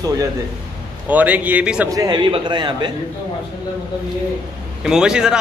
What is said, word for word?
सो जाते। और एक ये भी सबसे हैवी बकरा है यहाँ पे। ये तो माशाल्लाह मतलब ये मुबशी जरा